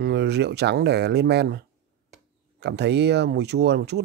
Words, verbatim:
rượu trắng để lên men mà. Cảm thấy mùi chua một chút.